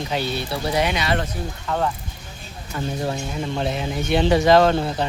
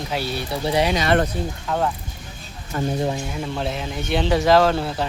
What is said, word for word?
ખાઈએ તો બધા એને હાલો સિંગ ખાવા અને જો અહીંયા એને મળે અને હજી અંદર જવાનું હોય